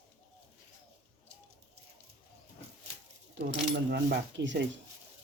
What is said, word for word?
તોરણ બંધવાનું બાકી છે.